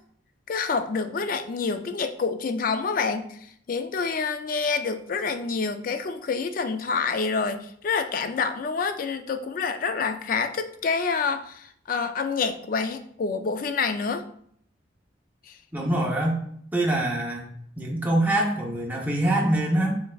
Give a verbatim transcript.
cái hợp được với lại nhiều cái nhạc cụ truyền thống á bạn, khiến tôi ờ, nghe được rất là nhiều cái không khí thần thoại rồi rất là cảm động luôn á, cho nên tôi cũng là rất là khá thích cái ờ, ờ, âm nhạc của bài của bộ phim này nữa. Đúng rồi á, tuy là những câu hát của người Na Phi hát nên á